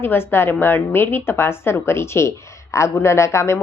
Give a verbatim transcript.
દિવસ દરમિયાન મેળવી તપાસ શરૂ કરી છે। આ ગુનાના કામે